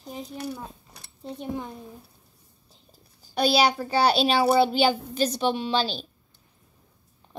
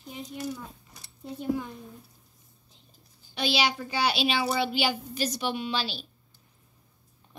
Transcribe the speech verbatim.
Here's your money. Here's your money. Oh yeah, I forgot. In our world, we have visible money.